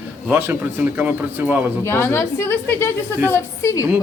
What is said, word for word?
З вашими працівниками працювали. Я на всі листи дядю задала, всі відповіді.